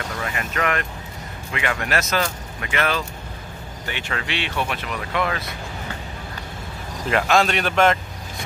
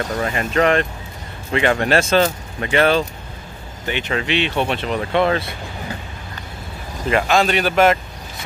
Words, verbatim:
At the right hand drive, we got Vanessa, Miguel, the H R V, whole bunch of other cars. We got Andre in the back.